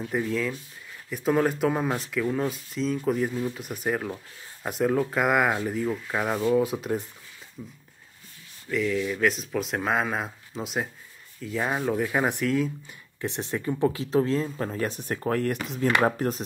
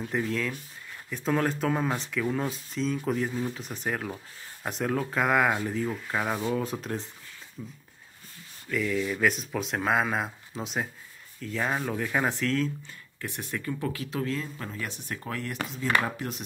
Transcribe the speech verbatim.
bien. Esto no les toma más que unos cinco o diez minutos hacerlo. Hacerlo cada, le digo, cada dos o tres eh, veces por semana, no sé. Y ya lo dejan así, que se seque un poquito bien. Bueno, ya se secó ahí. Esto es bien rápido. Se